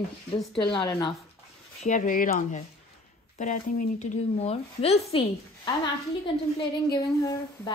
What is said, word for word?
This is still not enough. She had really long hair. But I think we need to do more. We'll see. I'm actually contemplating giving her back